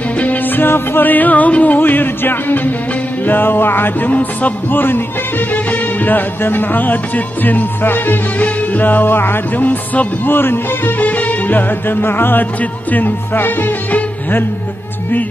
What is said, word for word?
سافر يوم ويرجع لا وعد مصبرني ولا دمعات تنفع، لا وعد مصبرني ولا دمعات تنفع. هل